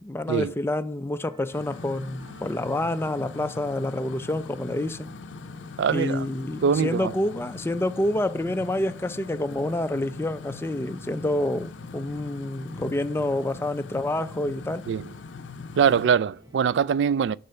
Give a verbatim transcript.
Van a Sí, desfilar muchas personas por, por La Habana, la Plaza de la Revolución, como le dicen. ah, mira, qué Y siendo bonito. Cuba, siendo Cuba, el primero de mayo es casi que como una religión, así, siendo un gobierno basado en el trabajo y tal. Sí, claro, claro. Bueno, acá también, bueno.